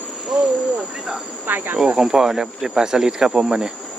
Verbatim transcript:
โอ้ปลาอย่างโอ้ของพ่อได้ปลาสลิดครับผมมาเนี่ย